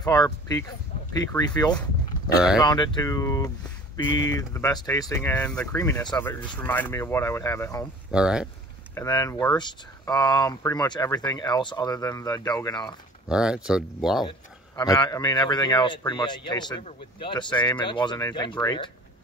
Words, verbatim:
Far peak peak refuel. All right. I found it to be the best tasting, and the creaminess of it just reminded me of what I would have at home. All right. And then worst, um, pretty much everything else other than the Doganoff. All right. So wow. I mean, I, I mean everything else pretty much tasted the same and wasn't anything great.